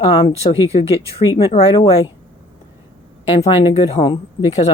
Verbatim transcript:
um, so he could get treatment right away and find a good home, because